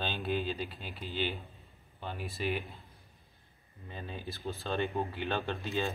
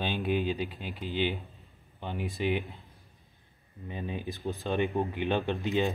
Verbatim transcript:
आएंगे। ये देखें कि ये पानी से मैंने इसको सारे को गीला कर दिया है।